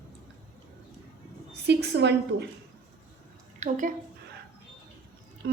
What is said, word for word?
Six one two. Okay.